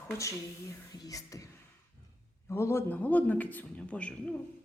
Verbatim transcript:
Хоче її їсти. Голодна, голодна кицюня, боже, ну...